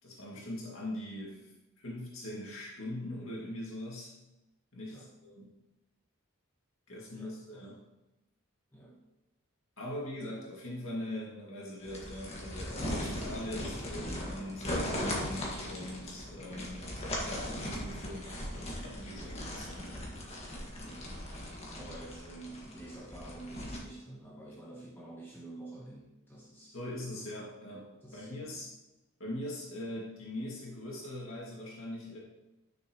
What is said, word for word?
Das waren bestimmt so an die fünfzehn Stunden oder irgendwie sowas, wenn ich es gegessen müsste. Ja. Ja. Aber wie gesagt, auf jeden Fall eine, eine Reise wert. Ja. Also, alles und, und ähm, aber jetzt in nächster Planung nicht. Aber ich meine, da fliegt man auch nicht für eine Woche hin. Das ist, so ist es, ja. ja. Bei mir ist, bei mir ist äh, die nächste größere Reise wahrscheinlich